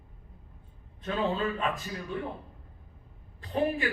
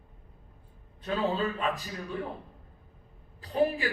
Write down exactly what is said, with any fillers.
저는 오늘 아침에도요 통계를